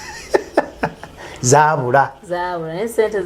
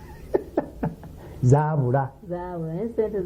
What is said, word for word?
Zabula. Zabula.